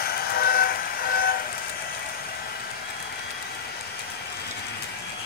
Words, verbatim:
(no speech)